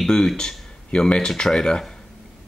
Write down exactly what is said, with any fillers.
Boot your MetaTrader